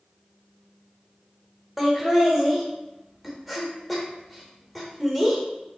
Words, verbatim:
Microeasy? Nih?